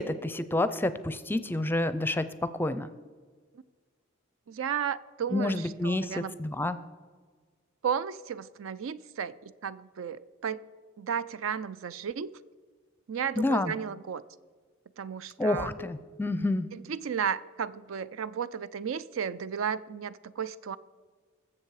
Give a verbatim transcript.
этой ситуации отпустить и уже дышать спокойно? Я думаю, Может быть, что, месяц, наверно два? полностью восстановиться и как бы по дать ранам зажить, я думаю, Да. заняло год. Потому Ох что ты! Мгм. действительно, как бы работа в этом месте довела меня до такой ситуа